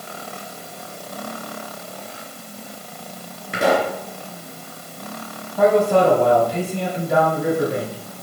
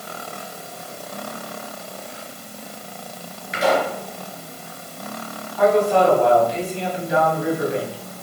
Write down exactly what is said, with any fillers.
Argo thought a while, pacing up and down the riverbank.